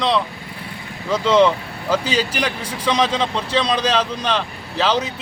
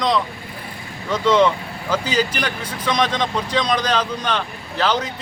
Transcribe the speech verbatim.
ಇವತ್ತು ಅತಿ ಹೆಚ್ಚಿನ ಕೃಷಿ ಸಮಾಜನ ಪರಿಚಯ ಮಾಡದೆ ಅದನ್ನ ಯಾವ ರೀತಿ